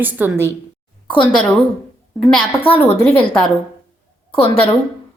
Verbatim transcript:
ఇస్తుంది. కొందరు జ్ఞాపకాలు వదిలి వెళ్తారు, కొందరు